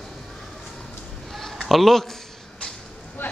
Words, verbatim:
Oh, look.